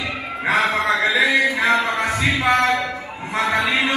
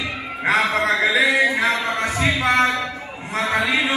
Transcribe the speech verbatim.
Napakagaling, napakasipag, matalino.